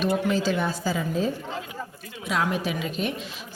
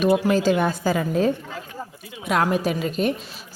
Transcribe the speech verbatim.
ధూపం అయితే వేస్తారండి రామయ్య తండ్రికి.